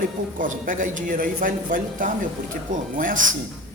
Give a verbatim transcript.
Falei, pô, Cosa, pega aí dinheiro aí e vai, vai lutar, meu, porque, pô, não é assim.